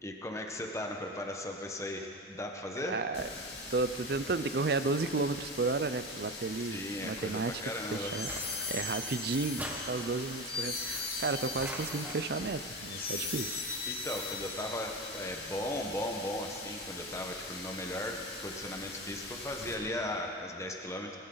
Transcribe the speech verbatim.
E como é que você tá na preparação pra isso aí? Dá pra fazer? Ah, tô, tô tentando, tem que correr a doze quilômetros por hora, né? Pra bater ali. Sim, é matemática. É rapidinho, tá os doze minutos correndo. Cara, tô quase conseguindo fechar a meta. Isso é difícil. Então, quando eu tava é, bom, bom, bom, assim, quando eu tava tipo, no meu melhor condicionamento físico, eu fazia ali a, as dez quilômetros.